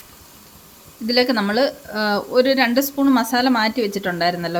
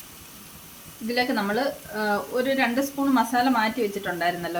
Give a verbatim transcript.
ഇതിലേക്ക് നമ്മൾ ഒരു രണ്ട് സ്പൂൺ മസാല മാറ്റി വെച്ചിട്ടുണ്ടായിരുന്നല്ലോ.